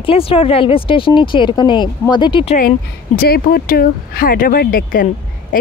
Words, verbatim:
Necklace road railway స్టేషన్ని చేరుకునే మొదటి train Jaipur to Hyderabad Deccan.